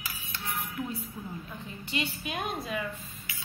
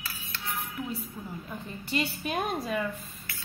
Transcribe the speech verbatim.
two spoons. Okay, teaspoons or